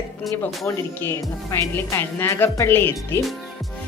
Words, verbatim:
ഇനി പൊക്കോണ്ടിരിക്കുകയായിരുന്നു. ഫൈനലി കരുനാഗപ്പള്ളി എത്തി.